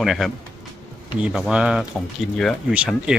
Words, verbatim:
เนี่ยครับมีแบบว่าของกินเยอะอยู่ชั้น เอ็